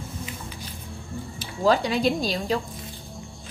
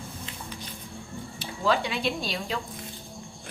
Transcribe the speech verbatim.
quết cho nó dính nhiều một chút.